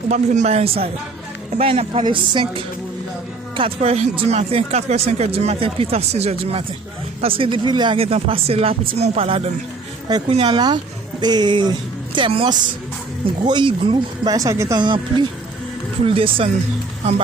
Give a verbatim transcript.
Ou pas besoin de bailler ça. Et ben, on a parlé cinq, quatre heures du matin, quatre heures, cinq heures du matin, puis à six heures du matin. Parce que depuis les arrêts passé là, petit monde pas la donne. Et qu'on y a là, et thermos, gros igloo, bah ça qui est rempli pour le descendre en bas.